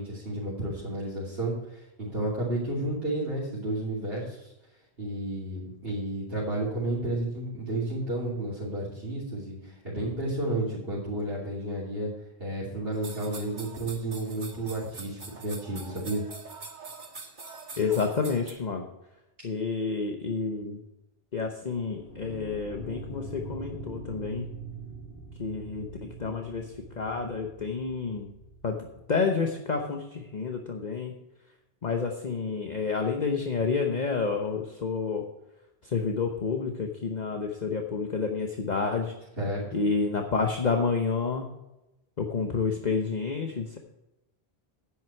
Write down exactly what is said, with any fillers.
assim, de uma profissionalização. Então acabei que eu juntei, né, esses dois universos e, e trabalho com a minha empresa de, desde então, lançando artistas, e é bem impressionante o quanto o olhar da engenharia é fundamental mesmo para o desenvolvimento artístico, criativo, sabia? Exatamente, mano. E, e, e assim, é, bem que você comentou também que tem que dar uma diversificada, tem até diversificar a fonte de renda também, mas assim, é, além da engenharia, né, eu sou servidor público aqui na Defensoria Pública da minha cidade, É. e na parte da manhã eu cumpro o expediente de